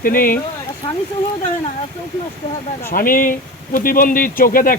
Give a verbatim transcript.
তিনি স্বামী প্রতিবন্ধী চোখে দেখে